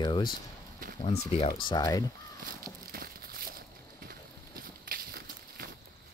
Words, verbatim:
goes. One's to the outside.